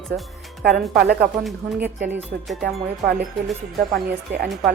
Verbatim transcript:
कारण पालक आपण धुवून घेतलेली स्वच्छ, त्यामुळे पालकेला सुद्धा पाणी असते आणि